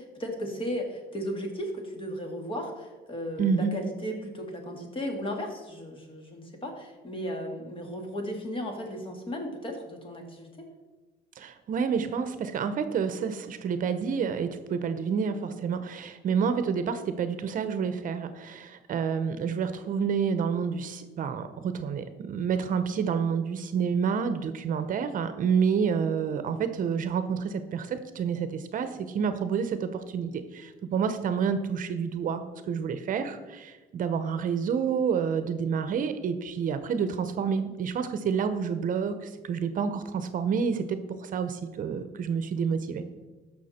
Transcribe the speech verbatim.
Peut-être que c'est tes objectifs que tu devrais revoir, heu, la Mmh. qualité plutôt que la quantité ou l'inverse, je je je ne sais pas, mais heu, mais re redéfinir en fait l'essence même peut-être de ton activité? Ouais, mais je pense parce qu'en fait, heu, ça c je te l'ai pas dit, heu, et tu pouvais pas le deviner, hein, forcément. Mais moi, en fait, au départ, c'était pas du tout ça que je voulais faire. Hem, je voulais retourner dans le monde du ci enfin, retourner, mettre un pied dans le monde du cinéma, du documentaire, mais heu, en fait, heu, j'ai rencontré cette personne qui tenait cet espace et qui m'a proposé cette opportunité. Donc pour moi, c'était un moyen de toucher du doigt ce que je voulais faire, d'avoir un réseau, heu, de démarrer et puis après de le transformer et je pense que c'est là où je bloque, c'est que je l'ai pas encore transformé et c'est peut-être pour ça aussi que que je me suis démotivée.